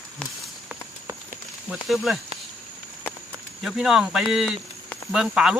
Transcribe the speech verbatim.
หมดตึ๊บเลยเดี๋ยวพี่น้องไปเบิ่งป่าลุ